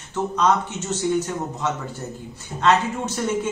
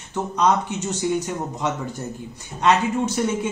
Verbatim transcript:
तो आपकी जो सेल्स है वो बहुत बढ़ जाएगी। एटीट्यूड से लेके